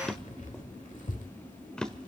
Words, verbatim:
(no speech)